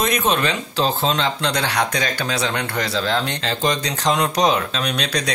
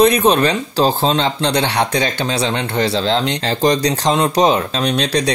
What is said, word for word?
তৈরি করবেন তখন আপনাদের হাতের একটা মেজারমেন্ট হয়ে যাবে। আমি কয়েকদিন খাওয়ানোর পর আমি মেপে